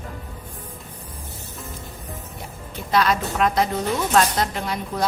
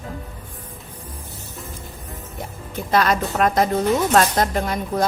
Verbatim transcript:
Ya, kita aduk rata dulu butter dengan gula